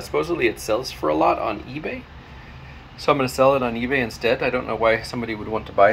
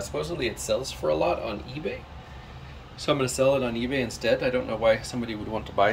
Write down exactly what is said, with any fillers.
Supposedly it sells for a lot on eBay, so I'm going to sell it on eBay instead. I don't know why somebody would want to buy